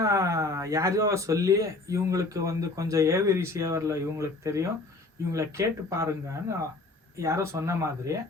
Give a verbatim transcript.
யாரையோ சொல்லி இவங்களுக்கு வந்து கொஞ்சம் ஏவிரி சேவரில் இவங்களுக்கு தெரியும், இவங்களை கேட்டு பாருங்கன்னு யாரோ சொன்ன மாதிரி